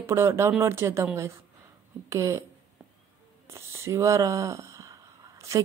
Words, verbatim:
ఇప్పుడు డౌన్లోడ్ చేద్దాం guys. Okay శివరా